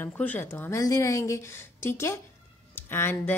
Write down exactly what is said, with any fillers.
हम खुश है तो हम हेल्दी रहेंगे, ठीक है। एंड